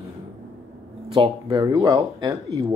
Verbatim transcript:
talk very well, and you